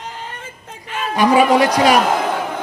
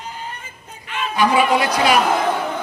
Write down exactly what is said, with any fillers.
আমরা বলেছিলাম